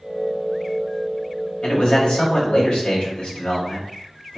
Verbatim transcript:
And it was at a somewhat later stage of this development